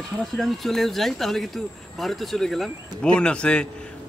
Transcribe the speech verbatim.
সরাসরি আমি চলেও যাই তাহলে কিন্তু ভারতে চলে গেলাম। বোন আছে,